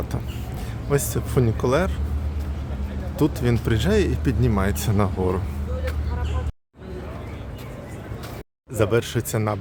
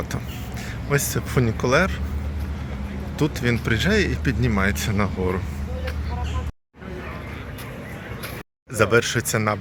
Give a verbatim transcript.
Ось це фунікулер. Тут він приїжджає і піднімається нагору. Завершується на